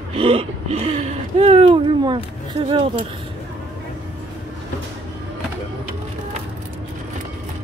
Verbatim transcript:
Oh, humor. Geweldig.